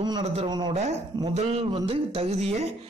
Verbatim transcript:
நடத்துறவனோட முதல் வந்து தகுதியை